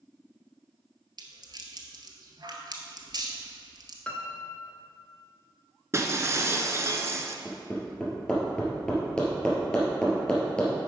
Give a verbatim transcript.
(no speech)